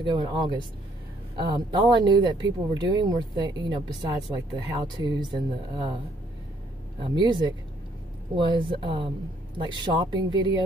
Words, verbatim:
ago in August. Um, all I knew that people were doing were, th you know, besides like the how-tos and the uh, uh, music, was um, like shopping videos.